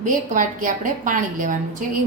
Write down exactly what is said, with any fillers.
બે વાટકી આપણે પાણી લેવાનું છે. એ